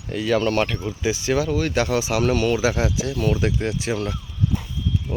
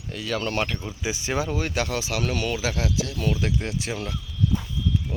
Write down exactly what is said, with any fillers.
এই যে আমরা মাঠে ঘুরতে এসেছি, এবার ওই দেখা সামনে মোড় দেখা যাচ্ছে, মোড় দেখতে যাচ্ছি আমরা।